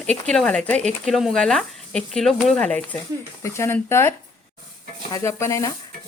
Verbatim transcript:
एक किलो घालायचं आहे. एक किलो मुगाला एक किलो गुळ घालायचं आहे. त्याच्यानंतर हा जो आपण आहे ना